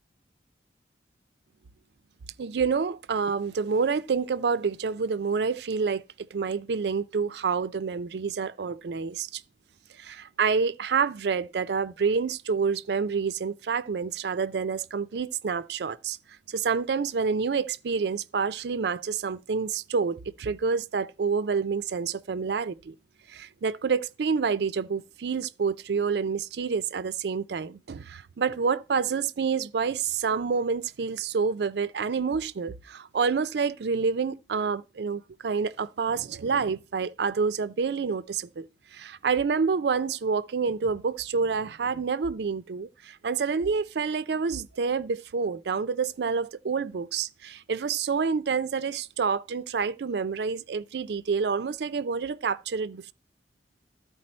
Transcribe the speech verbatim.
You know, um, the more I think about deja vu, the more I feel like it might be linked to how the memories are organized. I have read that our brain stores memories in fragments rather than as complete snapshots. So sometimes when a new experience partially matches something stored, it triggers that overwhelming sense of familiarity. That could explain why deja vu feels both real and mysterious at the same time. But what puzzles me is why some moments feel so vivid and emotional, almost like reliving a you know kind a past life, while others are barely noticeable. I remember once walking into a bookstore I had never been to, and suddenly I felt like I was there before, down to the smell of the old books. It was so intense that I stopped and tried to memorize every detail, almost like I wanted to capture it before.